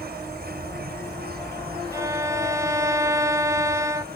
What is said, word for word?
(no speech)